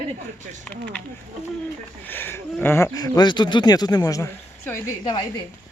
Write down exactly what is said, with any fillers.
Ага. Лежи, тут, тут ні, тут не можна. Все, йди, давай, йди.